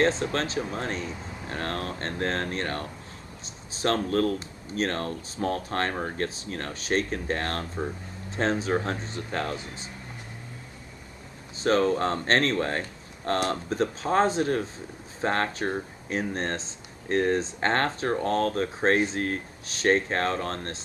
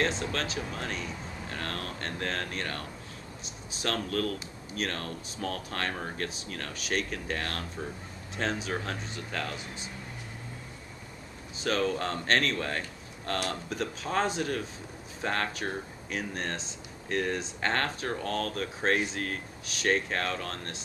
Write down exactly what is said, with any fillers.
Yes, a bunch of money, you know, and then, you know, some little, you know, small timer gets, you know, shaken down for tens or hundreds of thousands. So um, anyway, uh, but the positive factor in this is after all the crazy shakeout on this